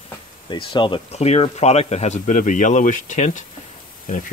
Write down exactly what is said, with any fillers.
They sell the clear product that has a bit of a yellowish tint, and if you're